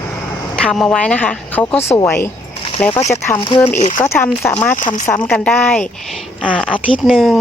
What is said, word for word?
ทำเอาไว้นะคะเขาก็สวยแล้วก็จะทำเพิ่มอีกก็ทำสามารถทำซ้ำกันได้อ่าอาทิตย์หนึ่ง